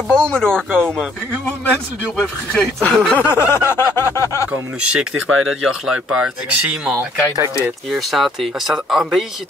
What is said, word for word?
bomen doorkomen. Hoeveel mensen die op heeft gegeten. We komen nu sick dicht bij dat jachtluipaard. Ik zie hem al. Kijk, Kijk dit. Hier staat hij. Hij staat een beetje